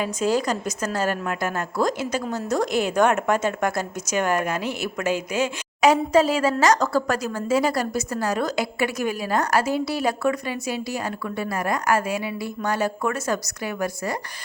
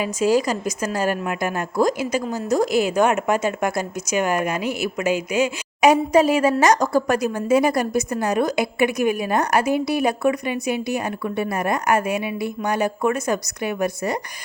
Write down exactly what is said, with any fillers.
ఫ్రెండ్సే కనిపిస్తున్నారనమాట నాకు. ఇంతకుముందు ఏదో అడపా తడపా కనిపించేవారు, కానీ ఇప్పుడైతే ఎంత లేదన్నా ఒక పది మందైనా కనిపిస్తున్నారు ఎక్కడికి వెళ్ళినా. అదేంటి లక్కోడు ఫ్రెండ్స్ ఏంటి అనుకుంటున్నారా? అదేనండి మా లక్కోడు సబ్స్క్రైబర్స్.